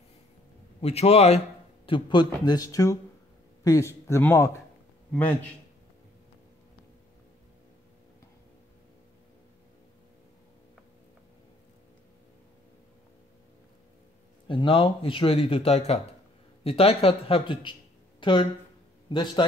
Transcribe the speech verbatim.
we try to put these two pieces, the mark, match. And now it's ready to die cut. The die cut have to turn this die